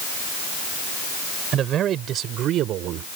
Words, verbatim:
And a very disagreeable one.